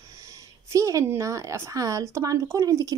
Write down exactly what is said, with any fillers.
في عنا أفعال طبعا بكون عندك